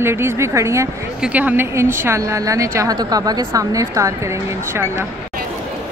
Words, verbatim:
Ladies भी खड़ी हैं क्योंकि हमने इंशाल्लाह अल्लाह ने चाहा तो काबा के सामने इफ्तार करेंगे इंशाल्लाह।